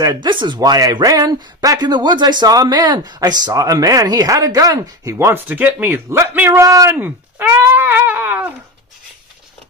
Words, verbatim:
said, "This is why I ran. Back in the woods I saw a man. I saw a man. He had a gun. He wants to get me. Let me run!" Ah!